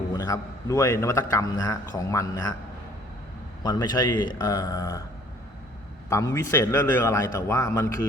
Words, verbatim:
นะครับด้วยนวัตกรรมนะฮะของมันนะฮะมันไม่ใช่ปั๊มวิเศษเลื่อเรืออะไรแต่ว่ามันคือ